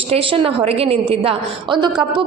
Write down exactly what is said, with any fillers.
ಸ್ಟೇಷನ್ನ ಹೊರಗೆ ನಿಂತಿದ್ದ ಒಂದು ಕಪ್ಪು